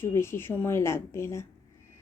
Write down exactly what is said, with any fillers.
একটু বেশি সময় লাগবে না।